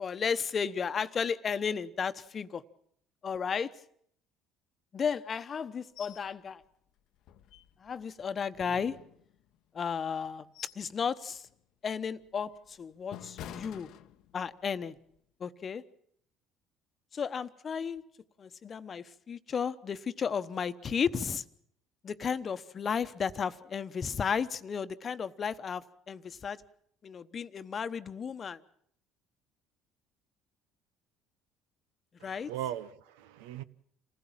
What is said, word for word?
or let's say you are actually earning in that figure. All right. Then I have this other guy. I have this other guy. Uh, he's not earning up to what you are earning. Okay. So I'm trying to consider my future, the future of my kids, the kind of life that I've envisaged, you know, the kind of life I've envisaged, you know, being a married woman, right? Wow.